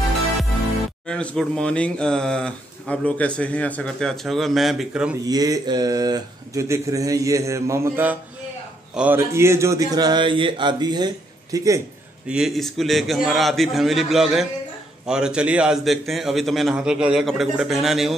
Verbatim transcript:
Friends good morning, आप लोग कैसे हैं? आशा करते हैं अच्छा होगा। मैं विक्रम, ये uh, जो दिख रहे हैं ये है ममता, और ये जो दिख रहा है ये आदि है। ठीक है, ये इसको लेके हमारा आदि फैमिली ब्लॉग है। और चलिए आज देखते हैं। अभी तो मैं नहा धो के आ गया, कपड़े कपड़े पहना नहीं हूँ।